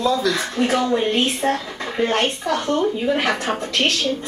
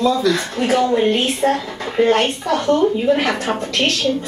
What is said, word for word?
Love it. We going with Lisa. Lisa who? You're gonna have competition.